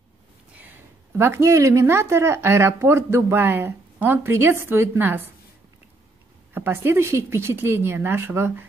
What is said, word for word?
В окне иллюминатора аэропорт Дубая. Он приветствует нас. А последующие впечатления нашего